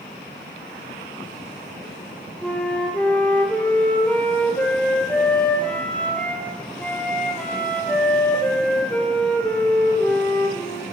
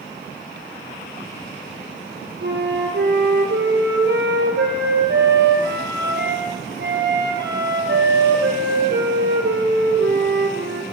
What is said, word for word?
(no speech)